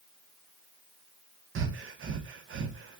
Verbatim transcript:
(no speech)